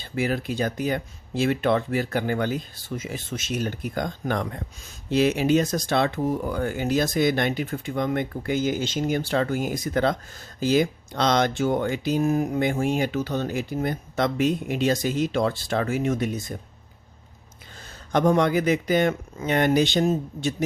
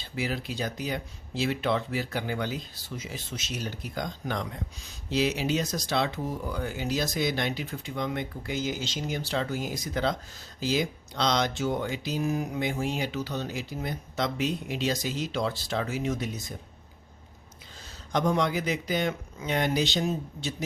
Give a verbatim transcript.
Bear की जाती है। ये भी टॉर्च बेयर करने वाली सुशी लड़की का नाम है। ये इंडिया से स्टार्ट हुई, इंडिया से नाइनटीन फिफ्टी वन में, क्योंकि ये एशियन गेम स्टार्ट हुई हैं। इसी तरह ये आ, जो एटीन में हुई है टू थाउजेंड एटीन में, तब भी इंडिया से ही टॉर्च स्टार्ट हुई, न्यू दिल्ली से। अब हम आगे देखते हैं नेशन जितनी